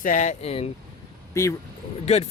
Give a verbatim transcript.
set and be good